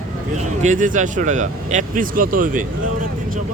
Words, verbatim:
KG চারশো টাকা। এক পিস কত হইবে?